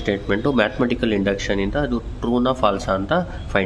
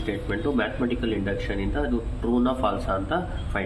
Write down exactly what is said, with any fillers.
statement mathematical induction ಇಂದ ಅದು ಟ್ರೂನಾ ಫಾಲ್ಸಾ ಅಂತ ಫೈಂಡ್